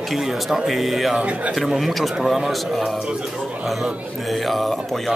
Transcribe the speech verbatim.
Aquí está, y uh, tenemos muchos programas uh, uh, de uh, apoyar